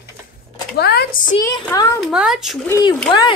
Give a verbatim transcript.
Let's see how much we won.